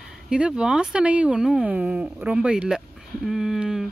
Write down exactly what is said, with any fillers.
இது வாசனை ஒன்றும் ரொம்ப இல்லை.